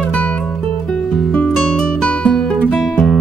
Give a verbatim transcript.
(no speech)